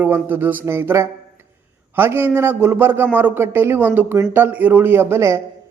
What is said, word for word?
ಇರುವಂಥದ್ದು ಸ್ನೇಹಿತರೆ. ಹಾಗೆ ಇಂದಿನ ಗುಲ್ಬರ್ಗ ಮಾರುಕಟ್ಟೆಯಲ್ಲಿ ಒಂದು ಕ್ವಿಂಟಲ್ ಈರುಳ್ಳಿಯ ಬೆಲೆ